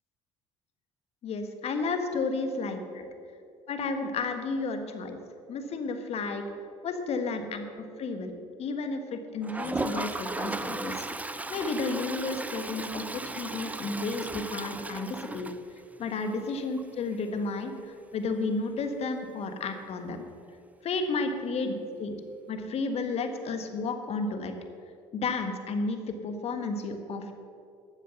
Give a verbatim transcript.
Yes, I love stories like that. But I would argue your choice. Missing the flight was still an act of free will, even if it involves emotional consequences. Maybe the universe presents opportunities in ways we can't anticipate, but our decisions still determine whether we notice them or act on them. Fate might create the state, but free will lets us walk onto it, dance, and make the performance you of.